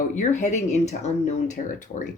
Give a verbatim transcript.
You're heading into unknown territory.